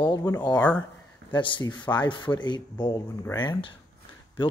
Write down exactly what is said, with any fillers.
Baldwin R. That's the five foot eight Baldwin Grand, built